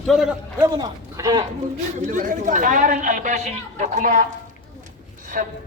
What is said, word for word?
to daga yabuna tsarin albashi da kuma